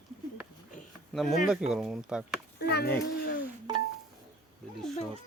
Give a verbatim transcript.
না মুন্ডা কি করব? তাক